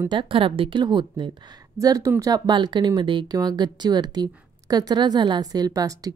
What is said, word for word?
त्या खराब देखील होत नाहीत. जर तुमच्या बाल्कनीमध्ये किंवा गच्चीवरती कचरा झाला असेल, प्लास्टिक